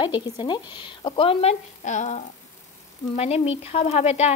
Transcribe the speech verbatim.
দেখিছেনে অকনমান মানে মিঠা ভাব এটা